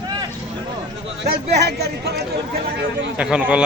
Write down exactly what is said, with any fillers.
এখন কলা